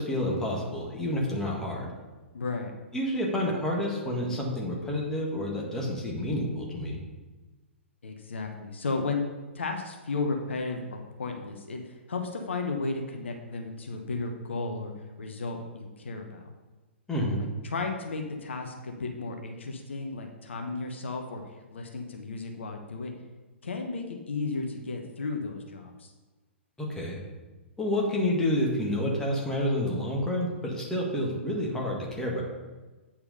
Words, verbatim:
feel impossible, even if they're not hard. Right. Usually I find it hardest when it's something repetitive or that doesn't seem meaningful to me. Exactly. So when tasks feel repetitive or pointless, it helps to find a way to connect them to a bigger goal or result you care about. Like Hmm. trying to make the task a bit more interesting, like timing yourself or listening to music while you do it, can make it easier to get through those jobs. Okay. Well, what can you do if you know a task matters in the long run, but it still feels really hard to care about?